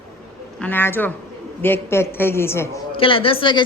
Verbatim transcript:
અને આ જો બેગ પેક થઈ ગઈ છે. કેટલા દસ વાગે